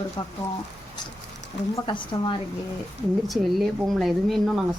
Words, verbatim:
ஒரு பக்கம் ரொம்ப கஷ்டமாக இருக்குது. எந்திரிச்சு வெளியே போக முடியல. எதுவுமே இன்னும் நாங்கள்